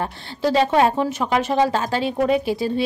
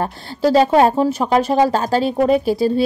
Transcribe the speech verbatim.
তো দেখো এখন সকাল সকাল তাড়াতাড়ি করে কেচে ধুয়ে